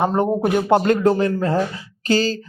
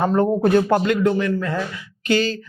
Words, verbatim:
हम लोगों को जो पब्लिक डोमेन में है कि